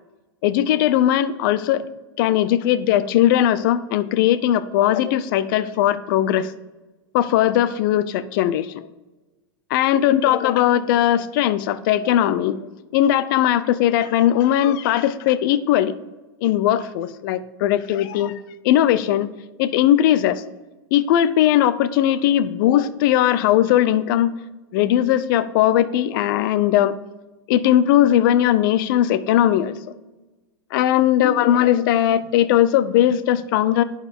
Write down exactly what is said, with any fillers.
Educated women also can educate their children also and creating a positive cycle for progress for further future generation. And to talk about the strengths of the economy, in that term, I have to say that when women participate equally in workforce like productivity, innovation, it increases. Equal pay and opportunity boost your household income, reduces your poverty, and uh, it improves even your nation's economy also. And uh, one more is that it also builds the stronger